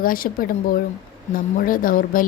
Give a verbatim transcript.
അവകാശപ്പെടുമ്പോഴും നമ്മുടെ ദൗർബല്യം